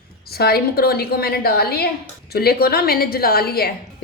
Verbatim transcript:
सारी मकरोनी को मैंने डाल लिया है। चूल्हे को ना मैंने जला लिया है।